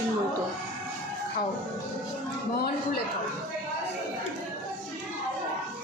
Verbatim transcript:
মতো খাও, মন খুলে খাও।